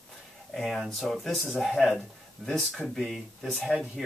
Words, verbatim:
And so if this is a head, this could be, this head here